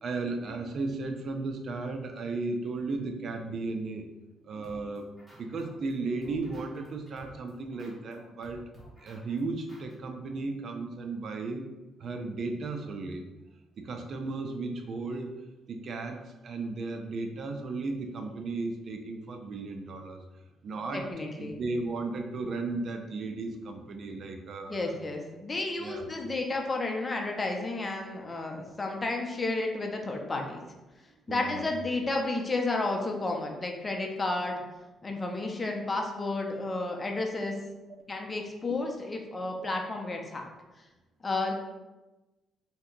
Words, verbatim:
I, as I said from the start, I told you the cat D N A. Uh, because the lady wanted to start something like that, but a huge tech company comes and buys her data only. The customers which hold the cats and their data only the company is taking for billion dollars. Not Definitely. they wanted to run that lady's company like uh, Yes, yes. They use yeah. this data for, you know, advertising and uh, sometimes share it with the third parties. That is, the Hmm. data breaches are also common, like credit card information, password, uh, addresses can be exposed if a platform gets hacked. Uh,